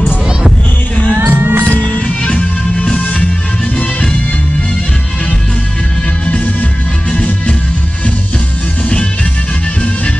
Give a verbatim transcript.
(no speech)